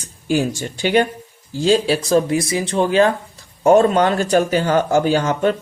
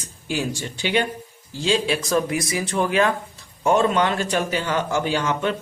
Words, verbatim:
Inch, ठीक है, ये एक सौ बीस इंच हो गया। और मान के चलते हैं अब यहाँ पर